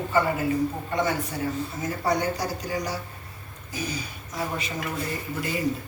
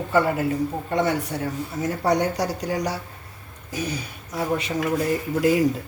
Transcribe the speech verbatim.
പൂക്കളടലും പൂക്കള മത്സരം അങ്ങനെ പല തരത്തിലുള്ള ആഘോഷങ്ങൾ ഇവിടെ ഇവിടെയുണ്ട്.